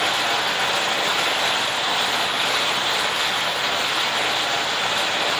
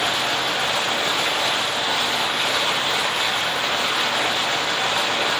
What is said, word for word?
(no speech)